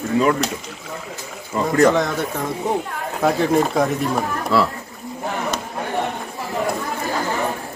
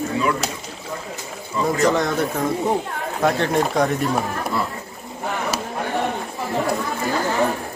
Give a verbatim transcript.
ನೋಡ್ಬಿಟ್ಟು ಒಂದ್ಸಲ ಯಾವುದೇ ಕಾರಣಕ್ಕೂ ಪ್ಯಾಕೆಟ್ ನೀರು ಖರೀದಿ ಮಾಡಿ. ಹಾಂ